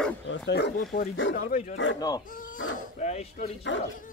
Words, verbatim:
Asta e scop original, băi, George? Nu. No. Păi aici original.